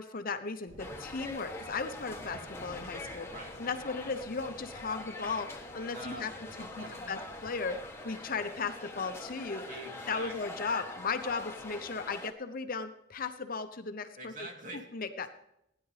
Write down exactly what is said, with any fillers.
for that reason, the teamwork, because I was part of basketball in high school, and that's what it is. You don't just hog the ball unless you happen to be the best player. We try to pass the ball to you. That was our job. My job was to make sure I get the rebound, pass the ball to the next person, Exactly. make that